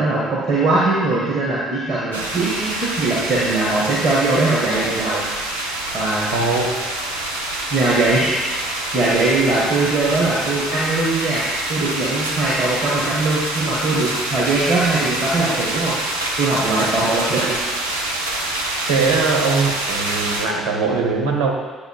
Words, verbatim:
học không thấy quá thiếu người, cho nên là chỉ cần là biết kiến thức gì lập trình là họ sẽ cho vô để họ dạy ngày đầu. Và nhờ vậy nhờ vậy là tôi vô đó là tôi ăn lương nha, tôi được nhận hai cậu con ăn lương, nhưng mà tôi được thời gian đó hai nghìn tám trăm đúng không? Tôi học lại còn là thế. Thế ông làm cả một người mất đâu?